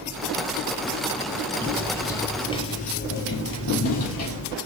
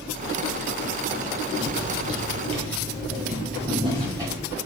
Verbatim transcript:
(no speech)